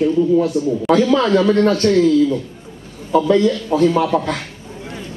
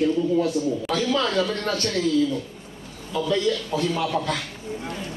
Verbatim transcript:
who was the move. Or him man, I made a chain, you know. Obey or him, my papa.